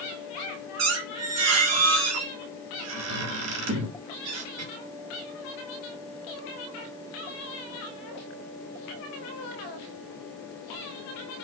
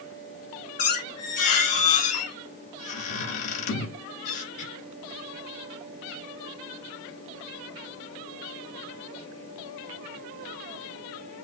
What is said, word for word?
(no speech)